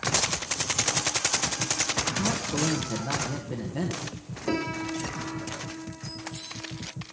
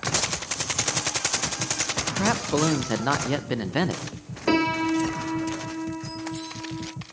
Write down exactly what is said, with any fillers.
Perhaps balloons had not yet been invented.